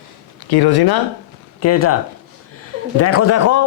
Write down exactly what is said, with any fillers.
কি রোজিনা কে এটা? দেখো দেখো